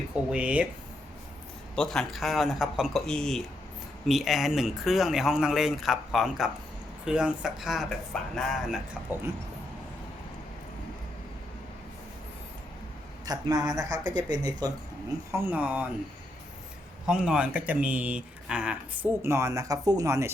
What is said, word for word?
ไมโครเวฟโต๊ะทานข้าวนะครับพร้อมเก้าอี้มีแอร์หนึ่งเครื่องในห้องนั่งเล่นครับพร้อมกับเครื่องซักผ้าแบบฝาหน้านะครับผมถัดมานะครับก็จะเป็นในส่วนของห้องนอนห้องนอนก็จะมีอ่าฟูกนอนนะครับฟูกนอนเนี่ย